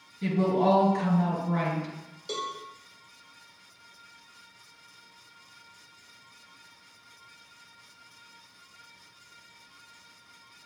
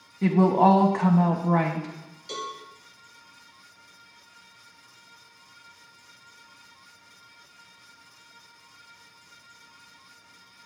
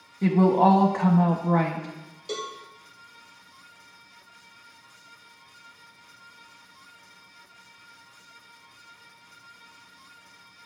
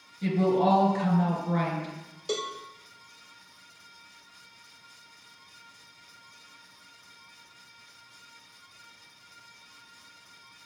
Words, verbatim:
It will all come out right.